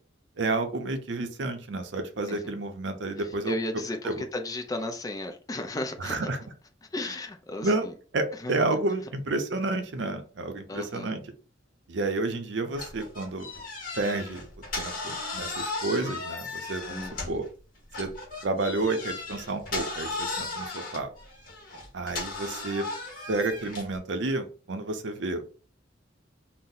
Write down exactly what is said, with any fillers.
É algo meio que viciante, né, só de fazer aquele Uhum. movimento ali, depois Eu eu ia eu dizer porque percebo. tá digitando a senha. Não, Assim. é é algo impressionante, né, é algo Aham. impressionante. E aí, hoje em dia, você quando perde o tempo nessas coisas, né, você vamos Hum. supor, você trabalhou e quer descansar um pouco, aí você senta no sofá. Aí você pega aquele momento ali, quando você vê